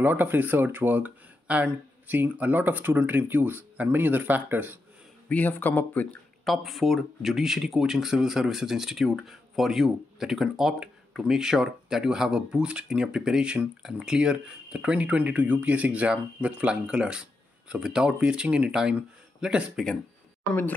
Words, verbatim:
a lot of research work and seeing a lot of student reviews and many other factors, we have come up with top four Judiciary Coaching Civil Services Institute for you that you can opt to make sure that you have a boost in your preparation and clear the twenty twenty-two U P S C exam with flying colors. So without wasting any time, let us begin.